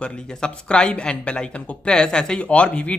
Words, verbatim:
कर लीजिए, subscribe and bell icon को प्रेस। ऐसे ही और भी